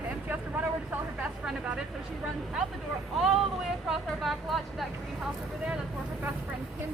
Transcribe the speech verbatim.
She has to run over to tell her best friend about it, so she runs out the door all the way across our back lot to that greenhouse over there. That's where her best friend Kim